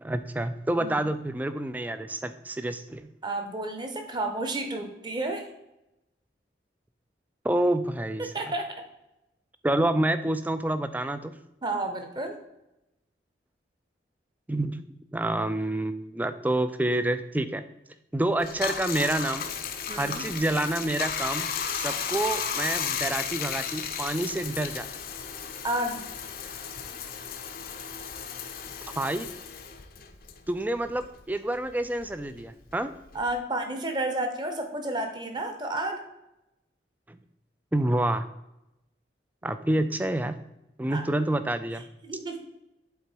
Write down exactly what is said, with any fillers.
अच्छा तो बता दो फिर, मेरे को नहीं याद है सीरियसली। आ, बोलने से खामोशी टूटती है। ओ भाई साहब। चलो अब मैं पूछता हूँ, थोड़ा बताना तो। हाँ बिल्कुल। अम्म, तो फिर ठीक है। दो अक्षर का मेरा नाम, हर चीज जलाना मेरा काम, सबको मैं डराती भगाती, पानी से डर जाती। आग। भाई तुमने मतलब एक बार में कैसे आंसर दे दिया, हाँ? आग पानी से डर जाती है और सबको जलाती है ना, तो आग। वाह, काफी अच्छा है यार, तुमने तुरंत बता दिया।